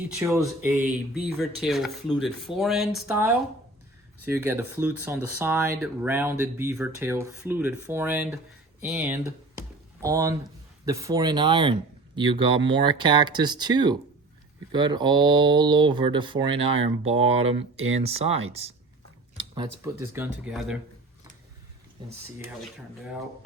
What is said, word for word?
He chose a beaver tail fluted forend style. So you get the flutes on the side, rounded beaver tail fluted forend, and on the forend iron, you got more cactus too. You got all over the forend iron, bottom and sides. Let's put this gun together and see how it turned out.